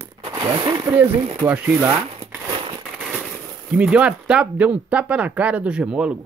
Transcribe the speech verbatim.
Essa é a empresa, hein, que eu achei lá, que me deu, uma tapa, deu um tapa na cara do gemólogo.